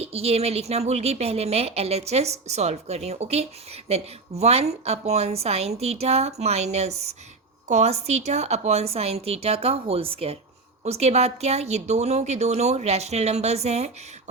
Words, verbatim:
ये मैं लिखना भूल गई, पहले मैं एल एच एस सॉल्व कर रही हूँ. Okay, then one upon sine theta minus cos theta upon sine theta का होल स्क्वायर. उसके बाद क्या, ये दोनों के दोनों रैशनल नंबर्स हैं